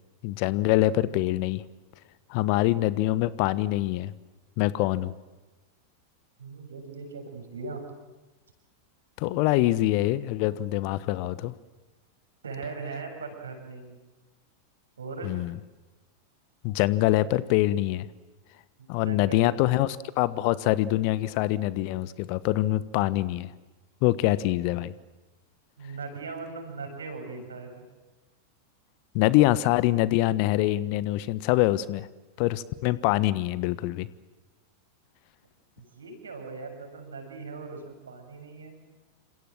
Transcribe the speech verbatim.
जंगल है पर पेड़ नहीं। हमारी नदियों में पानी नहीं है। मैं कौन हूँ? यार ये क्या था, मछलियाँ। थोड़ा इजी है ये, अगर तुम दिमाग लगाओ तो। शहर है पर घर नहीं। और हम्म जंगल है पर पेड़ नहीं है। और जंगल नदियां तो हैं उसके पास, बहुत सारी, दुनिया की सारी नदियां हैं उसके पास, पर उनमें पानी नहीं है। वो क्या चीज़ है भाई? नदियाँ मतलब नदी हो गई शायद। नदियां, सारी नदियां, नहरें, इंडियन ओशियन सब है उसमें, पर उसमें पानी नहीं है बिल्कुल भी। ये क्या हुआ यार, मतलब नदी है और उसमें पानी नहीं है।